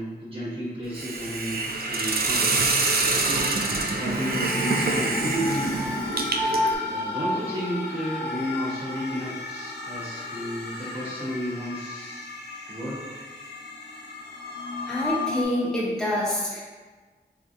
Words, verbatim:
gently place it on the fire. So that increase creativity. Uh, don't you think uh, dream also reconnects us to the person we once were? I think it does.